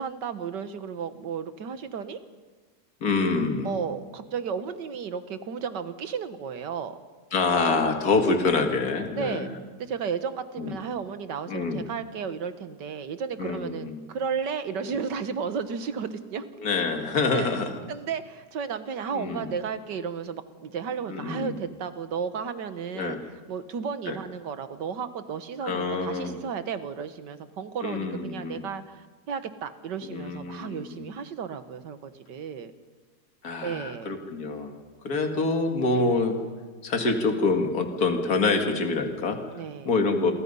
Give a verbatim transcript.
한다 뭐 이런 식으로 막 뭐 이렇게 하시더니 음. 어 갑자기 어머님이 이렇게 고무장갑을 끼시는 거예요. 아 더 불편하게. 네. 네. 근데 제가 예전 같으면 "아유 어머니 나오세요. 제가 음. 할게요." 이럴 텐데 예전에 그러면은 음. "그럴래?" 이러시면서 다시 벗어 주시거든요. 네. 근데 저희 남편이 "아 엄마 내가 음. 할게." 이러면서 막 이제 하려고 하니까 "아유 음. 됐다고. 너가 네. 하면은 뭐 두 번 네. 일하는 거라고. 너 하고 너 씻었는 거 다시 어. 씻어야 돼." 뭐 이러시면서 "번거로우니까 그냥 내가 음. 해야겠다." 이러시면서 막 열심히 음. 하시더라고요 설거지를. 아 네. 그렇군요. 그래도 뭐 사실 쪼끔 어떤 변화의 조짐이랄까? 뭐 네. 이런 거